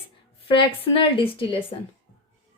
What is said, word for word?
fractional distillation.